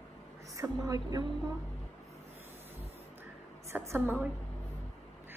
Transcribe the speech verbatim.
สมอยยังมั้งสัตว์สมอย